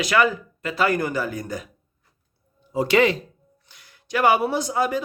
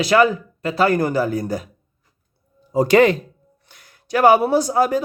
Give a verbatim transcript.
Yaşal ve tayin önderliğinde. Okey. Cevabımız A B